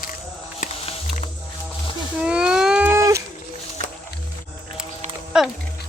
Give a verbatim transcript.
อืมเออ